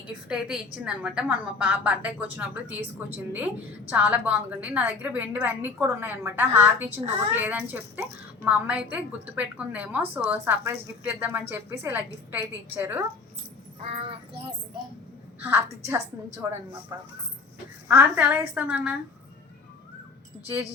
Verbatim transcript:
Gift అయితే ఇచ్చింది అనమాట. మనం మా పాప బర్త్డేకి వచ్చినప్పుడు తీసుకొచ్చింది. చాలా బాగుందండి. నా దగ్గర వెండివి అన్నీ కూడా ఉన్నాయన్నమాట. హార్ట్ ఇచ్చింది ఒకటి లేదని చెప్తే మా అమ్మ అయితే గుర్తు పెట్టుకుందేమో, సో సర్ప్రైజ్ గిఫ్ట్ ఇద్దామని చెప్పేసి ఇలా గిఫ్ట్ అయితే ఇచ్చారు. హార్ట్ ఇచ్చేస్తుంది చూడండి మా పాప. హార్ట్ ఎలా ఇస్తానన్నా? జేజీ